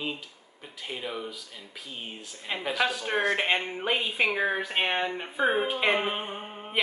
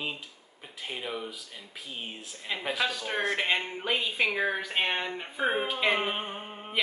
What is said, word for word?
meat, potatoes, and peas, and, and vegetables. And custard, and ladyfingers, and fruit, and...